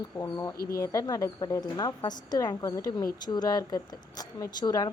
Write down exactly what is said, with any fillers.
போடணும். இது எதன் அடிப்படையில்னா ஃபஸ்ட்டு ரேங்க் வந்துட்டு மெச்சூராக இருக்கிறது மெச்சூரான